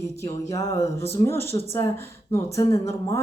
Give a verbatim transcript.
які я розуміла, що це, ну, це ненормально.